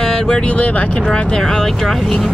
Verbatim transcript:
Where do you live? I can drive there. I like driving.